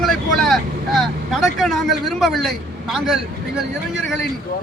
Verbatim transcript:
போல நடக்க நாங்கள் விரும்பவில்லை. நாங்கள் எங்கள் இளைஞர்களின்